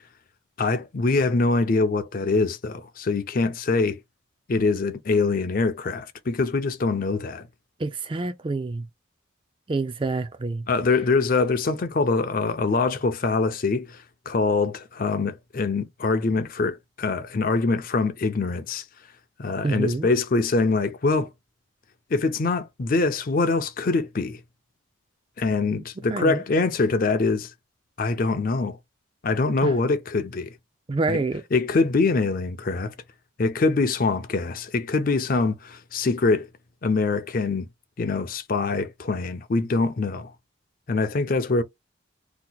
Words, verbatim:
I we have no idea what that is though. So you can't say it is an alien aircraft because we just don't know that. Exactly. Exactly. Uh, there, there's uh, there's something called a, a, a logical fallacy called um, an argument for uh, an argument from ignorance, uh, and it's Hmm. basically saying like, well, if it's not this, what else could it be? And the Right. correct answer to that is, I don't know. I don't know what it could be. Right? Right. It could be an alien craft. It could be swamp gas. It could be some secret American, you know, spy plane. We don't know. And I think that's where